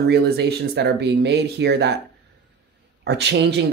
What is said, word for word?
realizations that are being made here that are changing